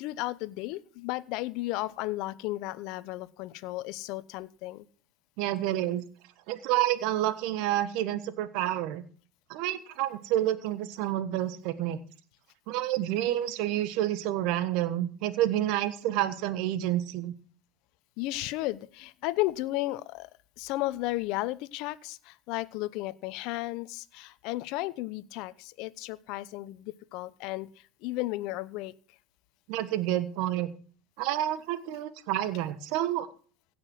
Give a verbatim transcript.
throughout the day, but the idea of unlocking that level of control is so tempting. Yes, it is. It's like unlocking a hidden superpower. I might have to look into some of those techniques. My dreams are usually so random. It would be nice to have some agency. You should. I've been doing uh, some of the reality checks, like looking at my hands and trying to read text. It's surprisingly difficult, and even when you're awake. That's a good point. I'll have to try that. So,